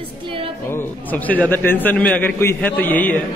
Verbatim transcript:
सबसे ज्यादा टेंशन में अगर कोई है तो यही है।